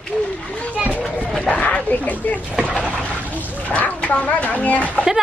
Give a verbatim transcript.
Đã thì cái chứ. Đã, con nói nội nghe.